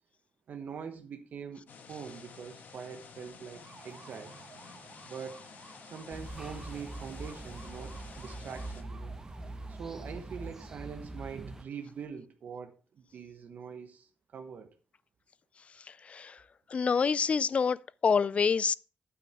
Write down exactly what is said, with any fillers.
And noise became home because quiet felt like exile. But sometimes homes need foundation, not distraction, you know. So I feel like silence might rebuild what these noise covered. Noise is not always